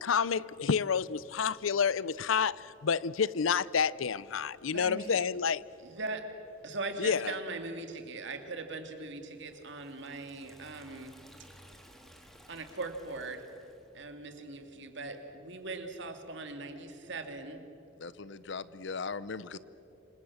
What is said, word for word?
comic heroes was popular, it was hot, but just not that damn hot. You know what I'm saying? Like that. So I just yeah. found my movie ticket. I put a bunch of movie tickets on my um, on a cork board. I'm missing a few, but we went and saw Spawn in ninety-seven. That's when they dropped the. Uh, I remember because.